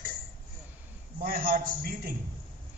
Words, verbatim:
My heart's beating.